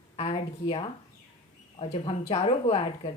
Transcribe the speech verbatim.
add किया और जब हम चारों को ऐड कर